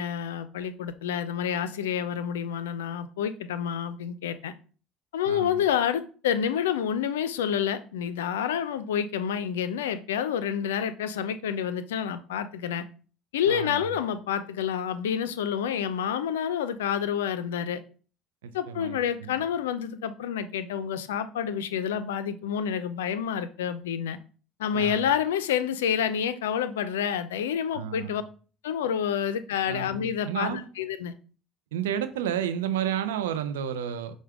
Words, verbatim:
பள்ளிக்கூடத்தில இந்த மாரி ஆசிரியையா வர முடியுமான்னா, நான் போய்க்கிட்டேம்மா அப்படின்னு கேட்டேன். அவங்க வந்து ம். அடுத்த நிமிடம் ஒண்ணுமே சொல்லல. "நீ தாராளமா போய்க்கம்மா. இங்க என்ன எப்பயாவது ஒரு ரெண்டு நேரம் எப்பயாவது சமைக்க வேண்டி வந்துச்சுன்னா நான் பார்த்துக்கிறேன். ஆ. இல்லைனாலும் நம்ம பார்த்துக்கலாம்." அப்படின்னு சொல்லவும், எங்க மாமனாரும் அதுக்கு ஆதரவா இருந்தாரு. அதுக்கப்புறம் நிச்சயமா, என்னுடைய நிச்சயமா. கணவர் வந்ததுக்கப்புறம் நான் கேட்டேன், "உங்க சாப்பாடு விஷயம் இதெல்லாம் பாதிக்குமோன்னு எனக்கு பயமா இருக்கு" அப்டின்னேன். "நம்ம ஆ, எல்லாருமே சேர்ந்து செய்யலாம். நீ ஏன் கவலைப்படுற? தைரியமா ஆ, போயிட்டு வா." ஒரு இது க ஆ. அமைத ஏன்னா, பாதை அமையுதுன்னு. இந்த இடத்துல இந்த மாரியான ஒரு அந்த ஒரு